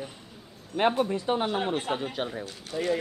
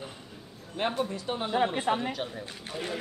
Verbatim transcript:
मैं आपको भेजता हूँ ना नंबर, उसका जो चल रहा है वो।